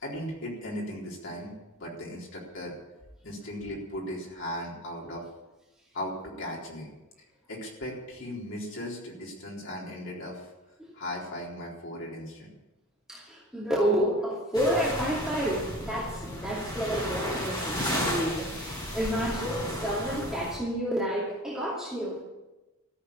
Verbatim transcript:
I didn't hit anything this time, but the instructor instinctively put his hand out of out to catch me. Expect he misjudged distance and ended up high-fiving my forehead instead. Bro, a four and high five. That's next level romanticism. Imagine someone catching you like, I got you.